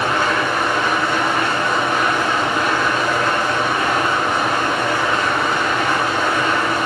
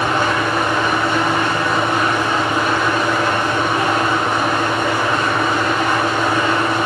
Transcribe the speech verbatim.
(no speech)